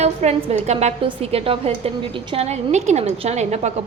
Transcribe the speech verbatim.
Hello friends, welcome back to Secret of Health and Beauty channel. இன்னைக்கு நம்ம சேனல்ல என்ன பார்க்க